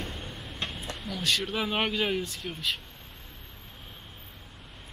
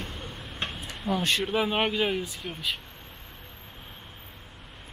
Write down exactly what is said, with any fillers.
Şuradan daha güzel gözüküyormuş.